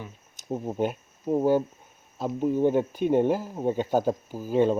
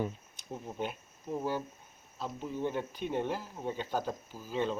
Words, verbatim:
Upo pe, upo abu iwa dah tina lah, uwa kata perel.